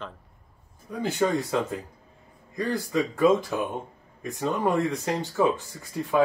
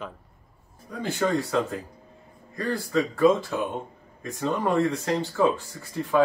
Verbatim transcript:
Done. Let me show you something. Here's the Goto. It's normally the same scope, sixty-five